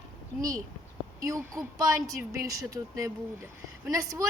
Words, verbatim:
Ні, і окупантів більше тут не буде. В нас